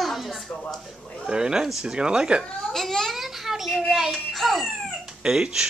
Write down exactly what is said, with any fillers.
I'll just go up and wait. Very nice. He's going to like it. And then how do you write home? H.